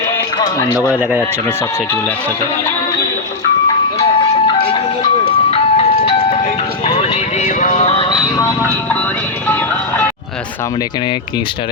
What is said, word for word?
বন্ধ করে দেখা যাচ্ছে না সব সেটগুলো একসাথে। সামনে এখানে কিংস্টার